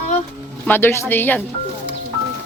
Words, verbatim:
Mother's Day yan.